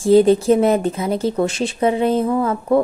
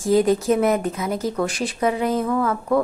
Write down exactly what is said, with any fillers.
ये देखिए मैं दिखाने की कोशिश कर रही हूँ आपको।